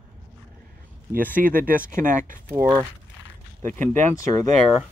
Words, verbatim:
You see the disconnect for the condenser there.